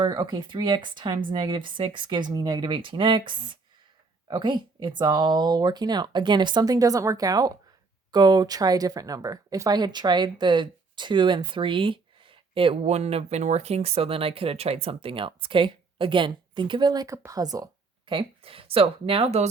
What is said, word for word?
Okay, three x times negative six gives me negative eighteen x. Okay, it's all working out. Again, if something doesn't work out, go try a different number. If I had tried the two and three, it wouldn't have been working, so then I could have tried something else, okay? Again, think of it like a puzzle, okay? So now those